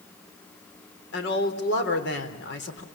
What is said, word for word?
An old lover then, I suppose.